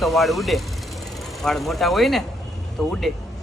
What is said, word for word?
તો વાળ ઉડે, વાળ મોટા હોય ને તો ઉડે.